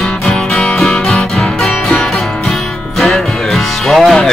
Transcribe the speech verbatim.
That's why